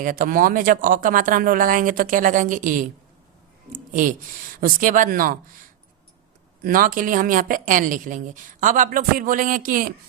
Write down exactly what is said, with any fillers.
तो मौ में जब औ का मात्रा हम लोग लगाएंगे तो क्या लगाएंगे, ए ए उसके बाद नौ नौ के लिए हम यहाँ पे एन लिख लेंगे। अब आप लोग फिर बोलेंगे कि